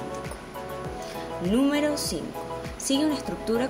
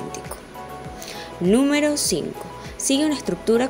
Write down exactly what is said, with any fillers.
Número cinco. Sigue una estructura